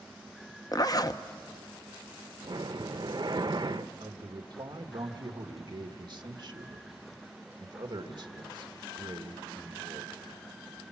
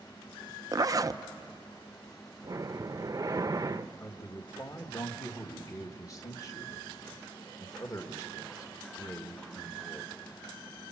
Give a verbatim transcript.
Of the reply Don Quixote gave his censure, and other incidents related in the